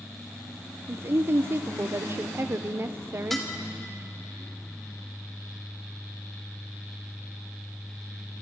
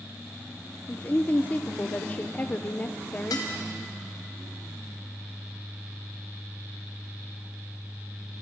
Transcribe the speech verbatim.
Is anything thinkable that it should ever be necessary?